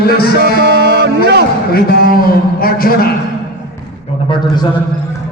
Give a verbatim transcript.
Lesotho, no! Rebound, Mark Jonah. Number thirty-seven.